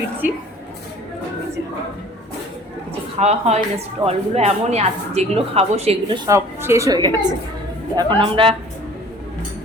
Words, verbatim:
ফিরছি, কিছু খাওয়া হয় না, স্টলগুলো এমনই আছে, যেগুলো খাবো সেগুলো সব শেষ হয়ে গেছে। এখন আমরা